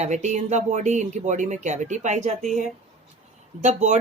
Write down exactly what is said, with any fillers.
Cavity in the body, इनकी body में cavity पाई जाती है। The body